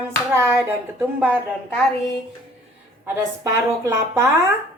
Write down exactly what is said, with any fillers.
serai, daun ketumbar, daun kari, ada separuh kelapa,